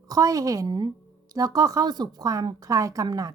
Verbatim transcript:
ค่อยเห็นแล้วก็เข้าสู่ความคลายกำหนัด